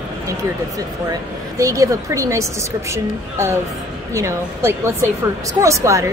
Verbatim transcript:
I think you're a good fit for it. They give a pretty nice description of, you know, like let's say for Squirrel Squatters,